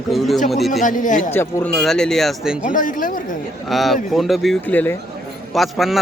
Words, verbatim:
व्हिडिओमध्ये इच्छा पूर्ण झालेली आहे आज त्यांची. खोंड बी विकलेले पाच पन्नास